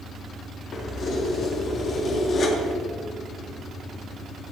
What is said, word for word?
(no speech)